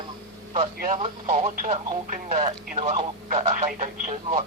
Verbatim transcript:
But yeah, I'm looking forward to it. I'm hoping that, you know, I hope that I find out soon what